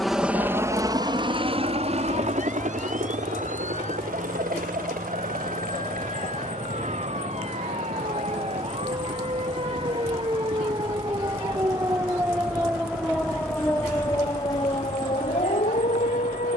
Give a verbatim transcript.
(no speech)